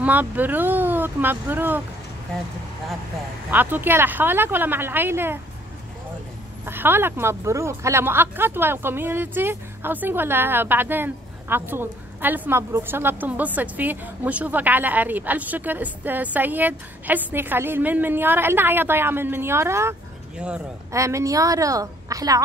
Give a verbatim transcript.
مبروك مبروك. اعطوك اياه لحالك ولا مع العيله؟ لحالك. مبروك. هلا مؤقت ولا كوميونتي هاوسنج ولا بعدين على طول؟ الف مبروك، ان شاء الله بتنبسط فيه ونشوفك على قريب. الف شكر سيد حسني خليل من منياره. قلنا عيا ضيعه من منياره. منياره اه منياره احلى